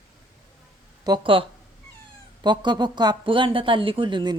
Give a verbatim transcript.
പൊക്കോ പൊക്കോ പൊക്കോ, അപ്പു കണ്ട തല്ലിക്കൊല്ലും നിന്നെ.